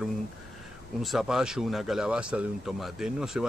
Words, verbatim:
Un, un zapallo, una calabaza de un tomate, no se van